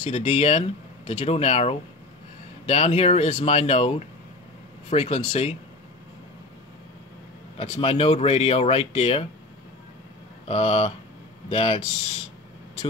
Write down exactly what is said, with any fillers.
See the D N, digital narrow. Down here is my node, frequency. That's my node radio right there. Uh, that's